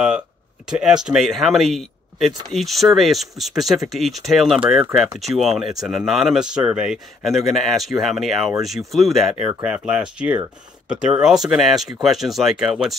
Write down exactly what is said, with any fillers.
uh, to estimate how many, it's, each survey is specific to each tail number aircraft that you own. It's an anonymous survey, and they're going to ask you how many hours you flew that aircraft last year. But they're also going to ask you questions like, uh, what's